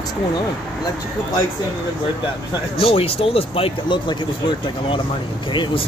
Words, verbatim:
What's going on? Electrical bikes ain't even worth that much. No, he stole this bike that looked like it was worth like a lot of money, okay? It was